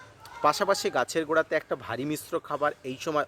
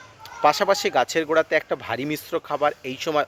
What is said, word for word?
পাশাপাশি গাছের গোড়াতে একটা ভারী মিশ্র খাবার এই সময়